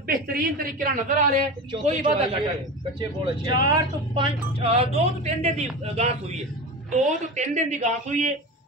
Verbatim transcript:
बेहतरीन तरीके नजर आ रहा है, कोई वादा घाटा नहीं। चार तो पांच दो तो तीन दिन की घास हुई है, दो तो तीन दिन की घास हुई है।